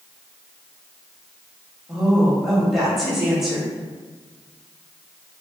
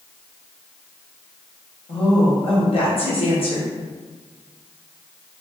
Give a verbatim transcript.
Oh, oh, that's his answer.